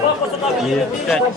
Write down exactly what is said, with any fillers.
Не выпускать.